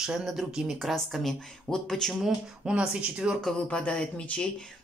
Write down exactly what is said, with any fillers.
совершенно другими красками. Вот почему у нас и четверка выпадает мечей.